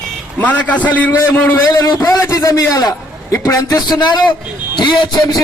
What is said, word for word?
మనకు అసలు ఇరవై మూడు వేల రూపాయల జీతం ఇవ్వాల. ఇప్పుడు ఎంత ఇస్తున్నారు? జిహెచ్ఎంసీ